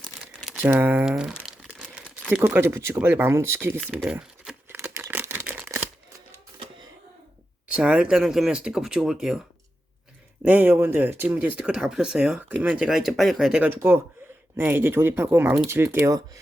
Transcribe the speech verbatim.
자, 스티커까지 붙이고 빨리 마무리 시키겠습니다. 자, 일단은 그러면 스티커 붙이고 볼게요. 네, 여러분들 지금 이제 스티커 다 붙였어요. 그러면 제가 이제 빨리 가야 돼가지고 네, 이제 조립하고 마무리 지을게요.